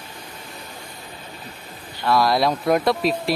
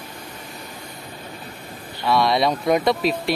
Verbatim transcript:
Uh, ilang floor to? fifteen